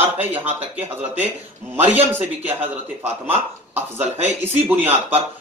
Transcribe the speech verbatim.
है, यहां तक कि हजरत मरियम से भी क्या हजरत फातिमा अफजल है। इसी बुनियाद पर